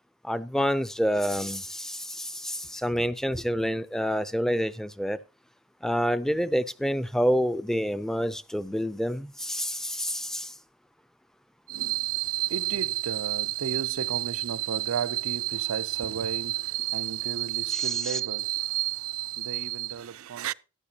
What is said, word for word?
advanced um, some ancient civili- uh, civilizations were. Uh, did it explain how they emerged to build them? It did. Uh, they used a combination of uh, gravity, precise surveying, and incredibly skilled labor. They even developed